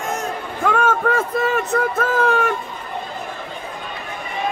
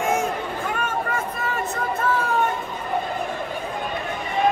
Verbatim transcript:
Come on, Preston, short time!